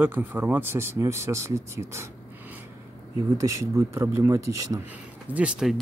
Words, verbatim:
информация с нее вся слетит. И вытащить будет проблематично. Здесь стоит